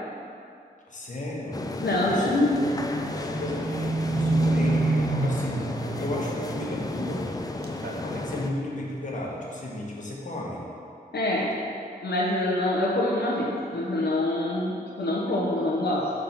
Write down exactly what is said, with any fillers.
Sério? Não, junto. Eu acho que tem que ser muito bem temperado. Tipo, ceviche, você come. É, mas eu não, eu comi uma vez, mas eu não, tipo, não como, não gosto.